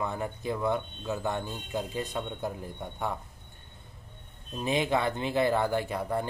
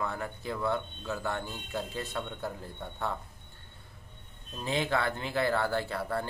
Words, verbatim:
जमानत के वह गर्दानी करके सब्र कर लेता था। नेक आदमी का इरादा क्या था?